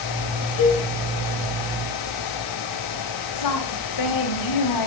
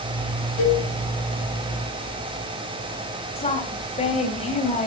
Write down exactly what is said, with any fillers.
Sa, pwede, yun nga.